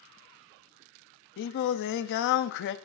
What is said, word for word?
People think I'm crazy.